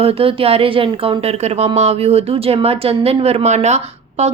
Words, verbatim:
હતો ત્યારે જ એન્કાઉન્ટર કરવામાં આવ્યું હતું, જેમાં ચંદન વર્માના